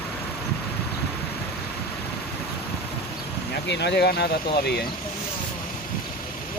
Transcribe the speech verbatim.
Aquí no llega nada todavía, ¿eh?